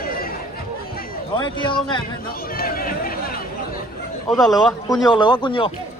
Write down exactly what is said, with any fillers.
Nói kia không ngàn no. Ôi thật lửa, cu nhiều lửa, cu nhiều.